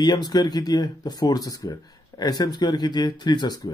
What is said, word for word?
P M square किती आहे तर फोरचा स्क्वेअर, एस एम स्क्वेअर किती आहे थ्रीचा स्क्वेअर.